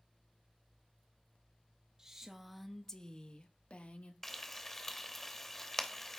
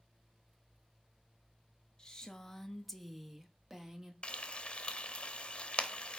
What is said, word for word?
Sean D. banging.